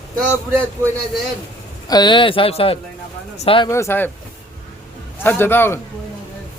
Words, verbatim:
તો આપણે કોઈ ના જાય એ સાહેબ સાહેબ સાહેબ સાહેબ સાહેબ જતા